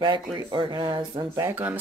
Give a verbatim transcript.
back reorganized and back on the